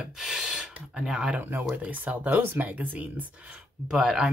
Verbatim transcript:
now I don't know where they sell those magazines, but I'm